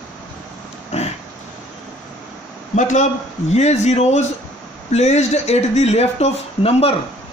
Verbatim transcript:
मतलब ये zeros placed at the left of number